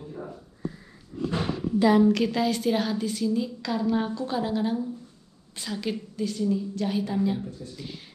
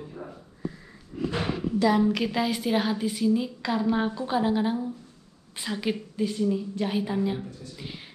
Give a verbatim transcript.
Dan kita istirahat di sini karena aku kadang-kadang sakit di sini jahitannya.